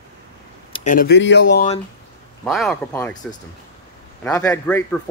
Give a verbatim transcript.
and a video on my aquaponics system. And I've had great performance.